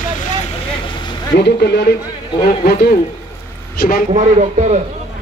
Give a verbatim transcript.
Vadhu Kalyani Vadhu Shubhang Kumari doctor